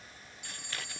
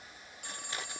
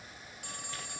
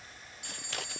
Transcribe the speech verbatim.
(no speech)